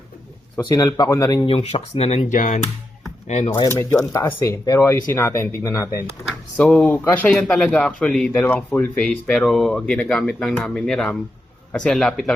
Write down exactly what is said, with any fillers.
So sinalpa ko na rin yung shocks na nandyan. Ayan o, kaya medyo ang taas eh. Pero ayusin natin, tignan natin. So kasya yan talaga actually, dalawang full face. Pero ang ginagamit lang namin ni Ram, kasi ang lapit lang